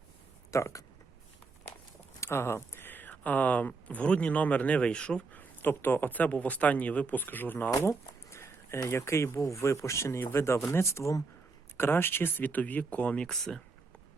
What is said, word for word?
Так. Ага. А, в грудні номер не вийшов. Тобто, оце був останній випуск журналу, який був випущений видавництвом «Кращі світові комікси».